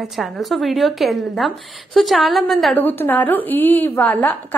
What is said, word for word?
Channel. So వీడియోకి వెళ్దాం. So చాలా మంది అడుగుతున్నారు ఈ వాళ్ళ